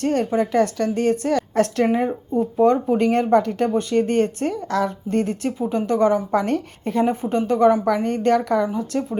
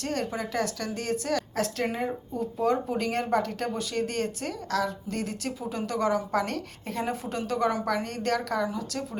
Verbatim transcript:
এরপর একটা স্ট্যান্ড দিয়েছে, স্ট্যান্ডের উপর পুডিংয়ের বাটিটা বসিয়ে দিয়েছে আর দিয়ে দিচ্ছি ফুটন্ত গরম পানি। এখানে ফুটন্ত গরম পানি দেওয়ার কারণ হচ্ছে